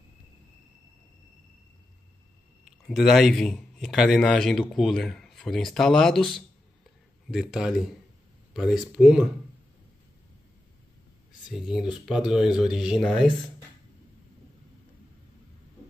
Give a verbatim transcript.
Drive e carenagem do cooler foram instalados. Detalhe para a espuma, seguindo os padrões originais.